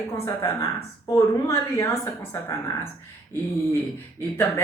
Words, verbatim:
com Satanás, por uma aliança com Satanás. E, e também